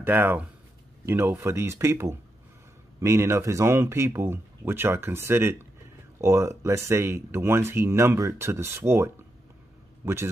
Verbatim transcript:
thou, you know, for these people, meaning of his own people, which are considered, or let's say the ones he numbered to the sword, which is